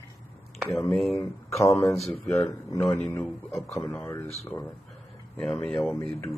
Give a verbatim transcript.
you know what I mean, comments if y'all know any new upcoming artists, or, you know what I mean, y'all want me to do